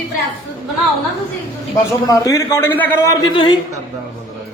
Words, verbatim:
press ਬਣਾਓ ਨਾ ਤੁਸੀਂ ਤੁਸੀਂ ਬਸ ਬਣਾ ਤੁਸੀਂ ਰਿਕਾਰਡਿੰਗ ਤਾਂ ਕਰੋ ਆਪ ਜੀ ਤੁਸੀਂ